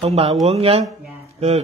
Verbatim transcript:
Ông bà uống nhé. Dạ. Ừ.